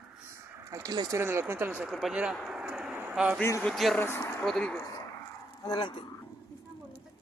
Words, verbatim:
Aquí la historia nos la cuenta nuestra compañera Abril Gutiérrez Rodríguez. Adelante.